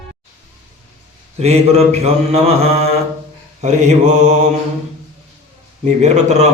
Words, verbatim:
శ్రీ గురుభ్యో నమః. హరి ఓం. మీ వీరభద్రరావు